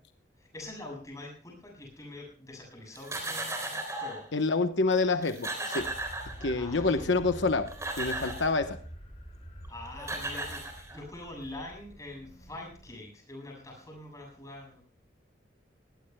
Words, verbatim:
Esa es la última, disculpa, que estoy medio desactualizado. Es la última de las Xbox, sí. Que yo colecciono consolas y me faltaba esa. Ah, mira, yo juego online en Fightcade, es una plataforma para jugar